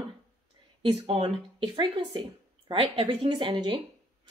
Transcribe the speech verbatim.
is on a frequency, right? Everything is energy.